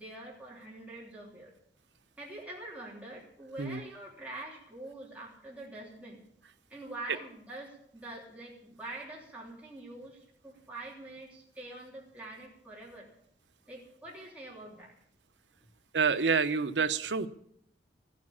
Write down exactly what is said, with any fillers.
there for hundreds of years. Have you ever wondered where Hmm. your trash goes after the dustbin? And why does the like why does something used for five minutes stay on the planet forever? Like what do you say about that? Uh, yeah, you. That's true.